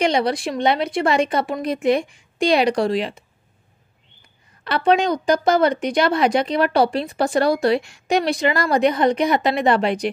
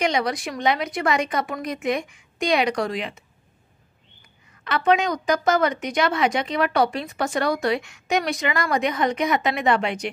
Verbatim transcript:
केल्यावर शिमला मिरची बारीक कापून घेतली ती ॲड करूयात. आपण हे उत्तप्पावरती ज्या भाज्या किंवा टॉपिंग्स पसरवतोय ते मिश्रणामध्ये हलक्या हाताने दाबायचे